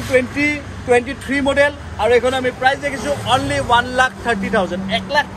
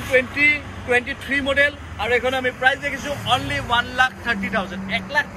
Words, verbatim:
twenty twenty-three model আৰু এখন আমি প্ৰাইস দেখিছো only one lakh thirty thousand এক লাখ